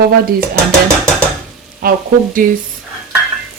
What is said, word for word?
cover this, and then I'll cook this